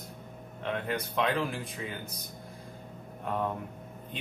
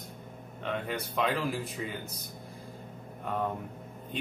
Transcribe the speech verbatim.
Uh, it has phytonutrients. Um,